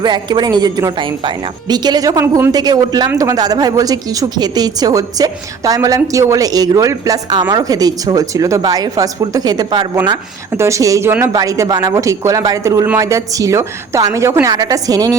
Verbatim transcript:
একেবারে নিজের জন্য টাইম পায় না। বিকেলে যখন ঘুম থেকে উঠলাম তোমার দাদাভাই বলছে কিছু খেতে ইচ্ছে হচ্ছে, তো আমি বললাম কেউ বলে এগ রোল, প্লাস আমারও খেতে ইচ্ছে হচ্ছিলো। তো বাইরের ফাস্টফুড তো খেতে পারবো না, তো সেই জন্য বাড়িতে বানাবো ঠিক করলাম। বাড়িতে রুল ময়দা ছিল, তো আমি যখন আটাটা সেনে নিয়ে